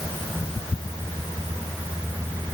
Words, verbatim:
(no speech)